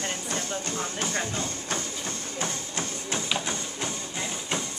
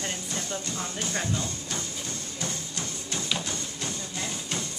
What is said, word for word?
and step up on the treadmill.